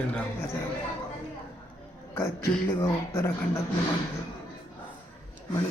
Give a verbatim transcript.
आता का चिल्ले गाव उत्तराखंडातलं माणसं